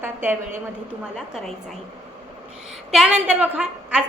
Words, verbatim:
त्या वेळेमध्ये तुम्हाला करायचं आहे. त्यानंतर बघा आज